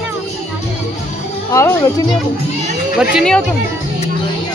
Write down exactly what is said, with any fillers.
వచ్చి వచ్చి అవుతుంది.